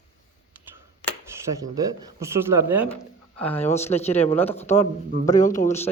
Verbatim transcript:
Shu şekilde. Bu so'zlarda ham yozishlar kerak bo'ladi. Qator bir yo'l to'ldirishlar